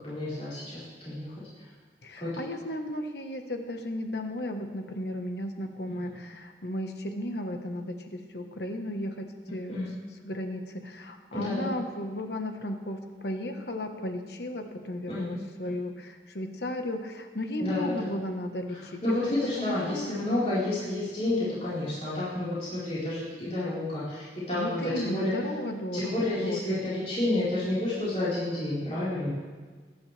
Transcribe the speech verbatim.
Как бы нельзя сейчас туда ехать. А я Поэтому знаю, многие ездят даже не домой, а вот, например, у меня знакомая, Мгм. мы из Чернигова, это надо через всю Украину ехать, э, с Мгм. с границы. А она Да. в в Ивано-Франковск поехала, полечила, потом вернулась в Мгм. свою Швейцарию. Но ей Да, много да. было надо лечить. Ну И вот вот видишь, да, если много, если есть деньги, то, конечно. А так, ну вот смотри, это же и дорога, и там вот надо, тем именно, более дорога тем дорого, более, если вот. это лечение, это же не то, что за один день, правильно?